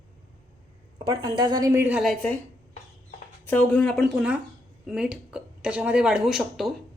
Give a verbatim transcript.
आपण अंदाजाने मीठ घालायचं आहे. चव घेऊन आपण पुन्हा मीठ त्याच्यामध्ये वाढवू शकतो.